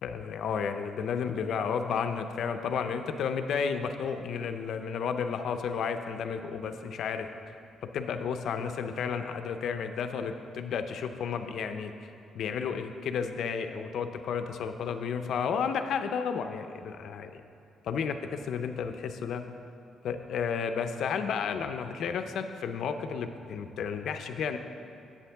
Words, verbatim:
يعني آه، يعني ده لازم بيبقى غصب عنك فعلًا طبعًا، لإن أنت بتبقى متضايق ومخنوق من ال من الوضع اللي حاصل وعايز تندمج وبس مش عارف، فبتبدأ تبُص على الناس اللي فعلًا قادرة تعمل ده، فبتبدأ تشوف هُم ب يعني بيعملوا إيه كده إزاي، أو تقعد تقارن تصرفاتك بيهم، فهو عندك حق ده طبعًا يعني يعني طبيعي إنك تحس باللي أنت بتحسه ده. ف آآ، بس هل بقى لمّا بتلاقي نفسك في المواقف اللي ب ما بتنجحش فيها